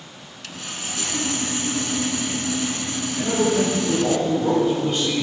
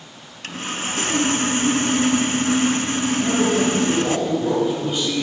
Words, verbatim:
Welcome to all roads will see